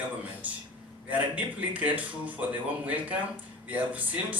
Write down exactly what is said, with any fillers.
government. We are deeply grateful for the warm welcome we have received